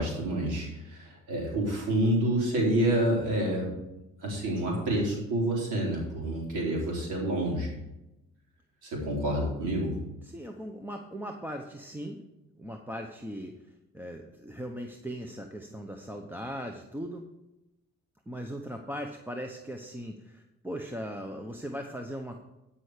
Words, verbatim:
mas, eh, o fundo seria, eh, assim, um apreço por você, né, por não querer você longe. Você concorda comigo? Sim, eu con uma uma parte sim, uma parte, eh, realmente tem essa questão da saudade tudo, mas outra parte parece que assim, poxa, você vai fazer uma